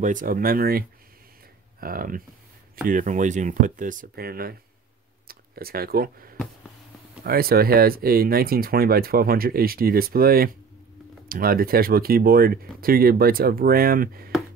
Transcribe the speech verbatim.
bytes of memory. Um, a few different ways you can put this apparently. That's kind of cool. Alright, so it has a nineteen twenty by twelve hundred H D display, uh, detachable keyboard, two gigabytes of RAM,